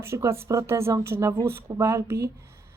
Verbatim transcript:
na przykład z protezą czy na wózku Barbie,